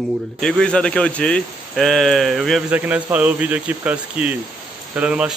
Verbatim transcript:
muro ali. E aí, gurizada, aqui é o Jay. É, eu vim avisar que nós paramos o vídeo aqui por causa que tá dando uma